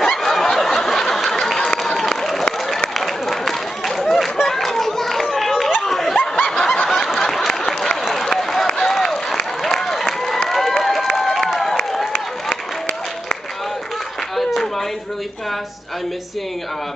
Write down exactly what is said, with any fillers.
Really fast, I'm missing um